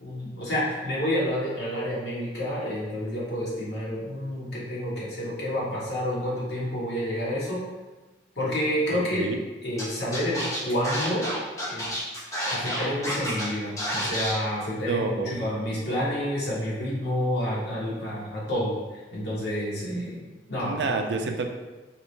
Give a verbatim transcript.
Un o sea, me voy al ade al área médica, en donde ya puedo estimar, mm, qué tengo que hacer, o qué va a pasar, o en cuánto tiempo voy a llegar a eso. Porque creo que, Okey. eh, saber el cuándo, eh, afectaría mucho a mi vida. O sea, afectaría No. mucho a mis planes, a mi ritmo, a al a a todo. Entonces, eh, no, Nada, yo siento